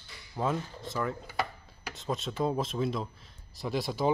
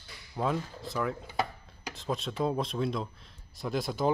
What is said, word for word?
One, sorry, just watch the door, watch the window. So there's a door.